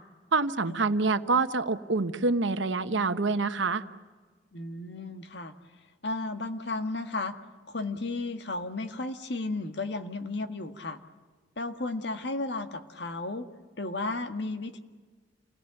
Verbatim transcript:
ความสัมพันธ์เนี่ยก็จะอบอุ่นขึ้นในระยะยาวด้วยนะคะ อืมค่ะเอ่อบางครั้งนะคะคนที่เขาไม่ค่อยชินก็ยังเงียบๆอยู่ค่ะเราควรจะให้เวลากับเขาหรือว่ามีวิธี